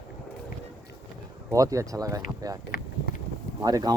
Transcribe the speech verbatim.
बहुत ही अच्छा लगा यहाँ पे आके हमारे गाँव